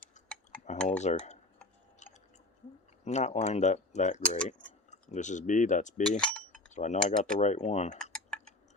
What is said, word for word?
My holes are not lined up that great. This is B, that's B, so I know I got the right one.